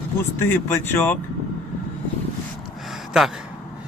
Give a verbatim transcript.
Пустий бачок. Так,